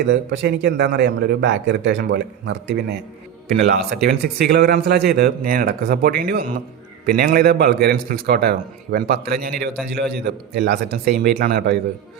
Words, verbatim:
ഇത്. പക്ഷേ എനിക്ക് എന്താണെന്നറിയാമല്ലോ, ഒരു ബാക്ക് ഇറിറ്റേഷൻ പോലെ നിർത്തി. പിന്നെ പിന്നെ ലാസ്റ്റ് ഇവൻ സിക്സ്റ്റി കിലോഗ്രാംസിലാണ് ചെയ്ത് ഞാൻ ഇടയ്ക്ക് സപ്പോർട്ട് ചെയ്യേണ്ടി വന്നു. പിന്നെ ഞങ്ങളിത് ബൾഗേറിയൻ സ്പിൽ സ്കോട്ടായിരുന്നു. ഇവൻ പത്തിലാണ്, ഞാൻ ഇരുപത്തഞ്ച് കിലോ ചെയ്ത്. എല്ലാ സെറ്റും സെയിം വെയിറ്റിലാണ് കേട്ടോ ഇത്.